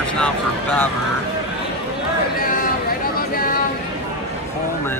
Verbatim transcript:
Now for Bever. Right down, right elbow down. Coleman.